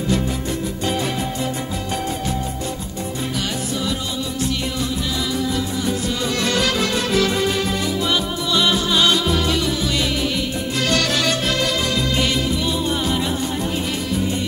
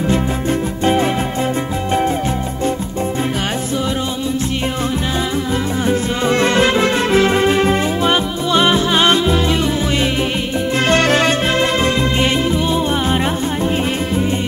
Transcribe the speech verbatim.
(no speech)